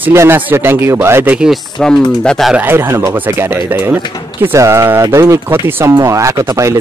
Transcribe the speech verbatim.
शिलान्यास यो ट्याङ्कीको भएदेखि श्रमदाताहरू आइरहनु भएको छ क्यारे हैन के छ दैनिक कतिसम्म आएको तपाईले